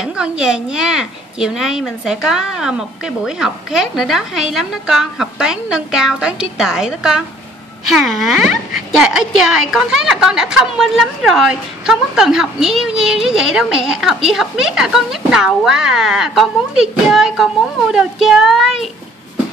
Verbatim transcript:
Dẫn con về nha. Chiều nay mình sẽ có một cái buổi học khác nữa đó, hay lắm đó con. Học toán nâng cao, toán trí tuệ đó con. Hả? Trời ơi trời, con thấy là con đã thông minh lắm rồi. Không có cần học nhiều nhiều như vậy đâu mẹ. Học gì học biết à, con nhức đầu quá à. Con muốn đi chơi, con muốn mua đồ chơi.